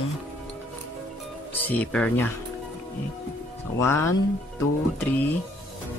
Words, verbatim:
zipper nya. Okay. So one, two, three,